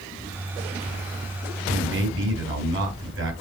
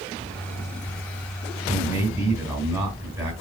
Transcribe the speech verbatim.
Maybe that I'll not be back